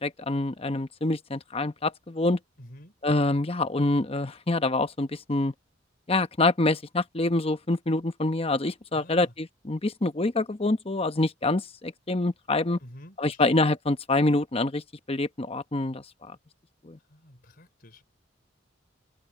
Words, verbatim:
direkt an einem ziemlich zentralen Platz gewohnt. Mhm. Ähm, ja, und, äh, ja, da war auch so 'n bisschen, ja, kneipenmäßig Nachtleben so fünf Minuten von mir. Also, ich habe da Ah. relativ 'n bisschen ruhiger gewohnt so, also, nicht ganz extrem im Treiben, Mhm. aber ich war innerhalb von zwei Minuten an richtig belebten Orten. Das war richtig cool. Ah, praktisch.